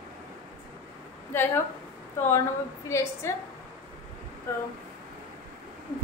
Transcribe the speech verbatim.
যাই হোক, তো অর্ণব ফিরে এসছে, তো